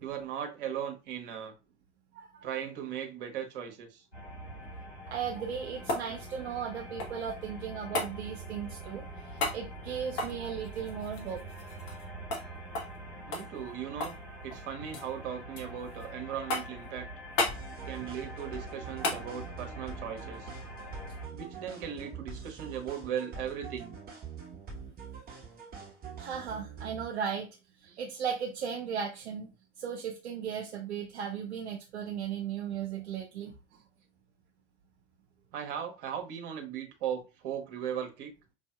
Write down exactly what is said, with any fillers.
You are not alone in uh, trying to make better choices. I agree. It's nice to know other people are thinking about these things too. It gives me a little more hope. Me too. You know, it's funny how talking about uh, environmental impact can lead to discussions about personal choices, which then can lead to discussions about, well, everything. Haha, I know, right? It's like a chain reaction. So, shifting gears a bit, have you been exploring any new music lately? I have I have been on a bit of folk revival kick.